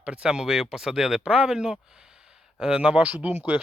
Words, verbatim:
При цьому ви його посадили правильно, на вашу думку.